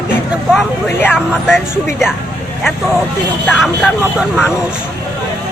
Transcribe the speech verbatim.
কিন্তু কম হইলে আমাদের সুবিধা, এত অতিরিক্ত আমরার মতন মানুষ